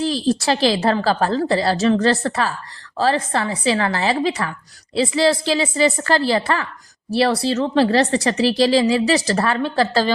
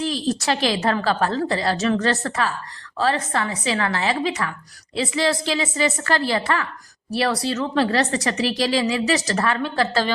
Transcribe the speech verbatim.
इच्छा के धर्म का पालन करे। अर्जुन गृहस्थ था और सेना नायक भी था, इसलिए उसके लिए श्रेष्ठ खर यह था, यह उसी रूप में गृहस्थ क्षत्रिय के लिए निर्दिष्ट धार्मिक कर्तव्यों